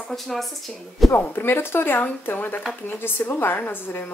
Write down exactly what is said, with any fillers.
Continua assistindo. Bom, o primeiro tutorial então é da capinha de celular. Nós iremos